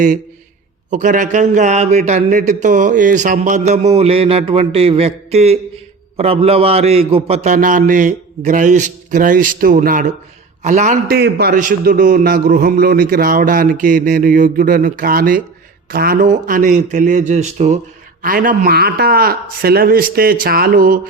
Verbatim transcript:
ఒక రకంగా వీటన్నిటితో ఏ సంబంధము లేనటువంటి వ్యక్తి ప్రభుల వారి గొప్పతనాన్ని గ్రహి గ్రహిస్తూ ఉన్నాడు. అలాంటి పరిశుద్ధుడు నా గృహంలోనికి రావడానికి నేను యోగ్యుడను కాని కాను అని తెలియజేస్తూ ఆయన మాట సెలవిస్తే చాలు